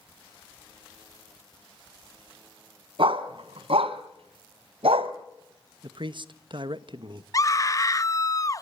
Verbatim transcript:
The priest directed me.